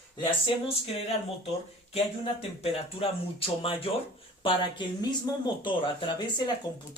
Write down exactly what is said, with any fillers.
Le hacemos creer al motor que hay una temperatura mucho mayor para que el mismo motor, a través de la computadora,